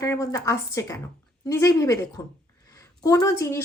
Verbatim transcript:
আপনার মধ্যে আসছে কেন নিজেই ভেবে দেখুন। কোনো জিনিস